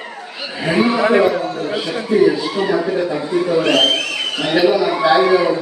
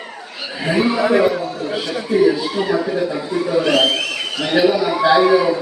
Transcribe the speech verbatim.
ಹೆಣ್ಣು ಶಕ್ತಿ ಎಷ್ಟು ಮಟ್ಟಿಗೆ ತಪ್ಪಿದ್ದವರೆ ನಾವೆಲ್ಲ ನಮ್ಮ ತಾಯಿಗಳು